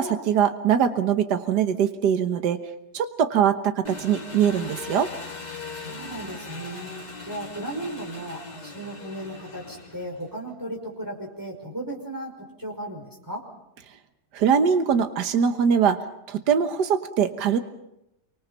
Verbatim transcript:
先が長く伸びた骨でできているので、ちょっと変わった形に見えるんですよ。そうなんですね。じゃあ、フラミンゴの足の骨の形って他の鳥と比べて特別な特徴があるんですか？フラミンゴの足の骨はとても細くて軽